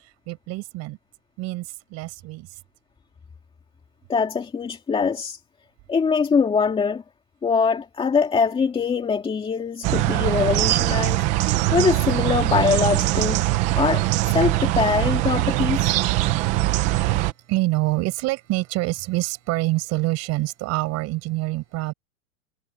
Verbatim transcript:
Replacement means less waste. That's a huge plus. It makes me wonder what other everyday materials could be revolutionized with a similar biological or self repairing properties. You know, it's like nature is whispering solutions to our engineering problems.